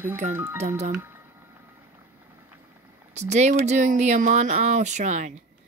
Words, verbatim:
Gun dum dum. Today we're doing the Amon Ao Shrine.